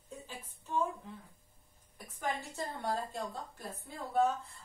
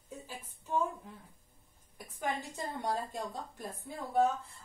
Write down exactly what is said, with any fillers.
export expenditure हमारा क्या होगा, प्लस में होगा,